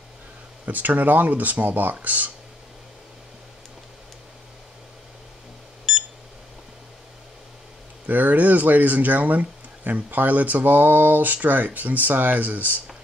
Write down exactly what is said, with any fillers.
Let's turn it on with the small box. There it is, ladies and gentlemen, and pilots of all stripes and sizes.